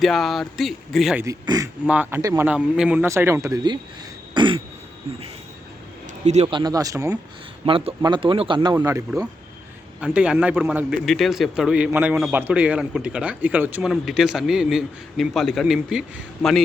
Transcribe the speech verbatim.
విద్యార్థి గృహ ఇది మా అంటే మన మేమున్న సైడే ఉంటుంది ఇది. ఇది ఒక అన్నదాశ్రమం. మనతో మనతోని ఒక అన్న ఉన్నాడు ఇప్పుడు. అంటే ఈ అన్న ఇప్పుడు మనకు డీటెయిల్స్ చెప్తాడు. మనం ఏమైనా బర్త్డే చేయాలనుకుంటే ఇక్కడ ఇక్కడ వచ్చి మనం డీటెయిల్స్ అన్నీ నింపాలి. ఇక్కడ నింపి మనీ